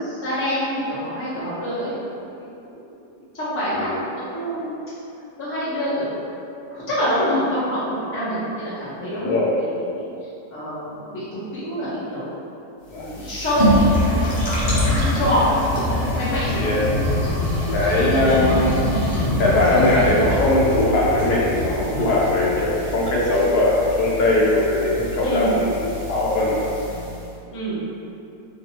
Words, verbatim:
Da đen, đỏ hay đỏ tươi. Trong bài hát nó cũng nó hay đưa, kiểu chắc là nó đúng trong lòng của nam mình nên là cảm thấy nó bị bị bị bị, ờ, bị túng tĩu là cái kiểu bị show show off, khoe mẽ. Yeah. Cái cái bài hát này thì nó không phù hợp với mình, nó phù hợp với phong cách sống ở phương Tây.